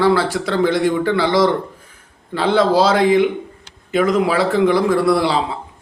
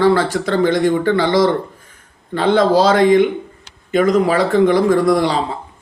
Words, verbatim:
நட்சத்திரம் எழுதிவிட்டு நல்ல ஒரு நல்ல ஓரையில் எழுதும் வழக்கங்களும் இருந்ததுங்களாமா.